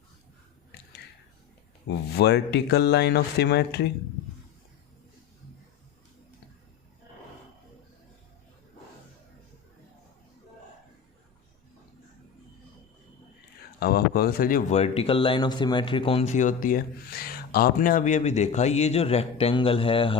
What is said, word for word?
vertical line of symmetry, अब आप कहोगे sir ji vertical line of symmetry कौन सी होती है। आपने अभी अभी देखा ये जो रेक्टेंगल है